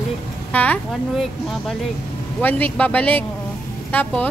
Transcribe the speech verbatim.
Ha? One week, mabalik. One week babalik? Oo. Tapos?